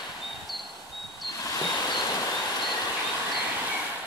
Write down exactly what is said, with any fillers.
(no speech)